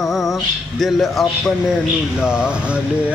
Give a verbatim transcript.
दिल अपने नू ला लिया।